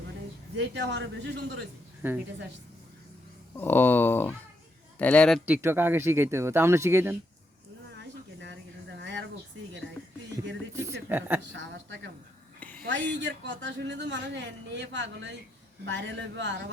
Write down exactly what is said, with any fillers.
মানে যেটা হরে বেশি সুন্দর হইছে এটা চাইছে ও তাহলে আর টিকটক আগে শিখাইতে হবে তা আপনি শিখাই দেন না আমি শিখাই না আর কি না আর বক্সি গেরাই ইগের দি টিকটক সাবাস টাকা কই ইগের কথা শুনে তো মানুষ নিয়ে পাগল হই বাইরে লইব আর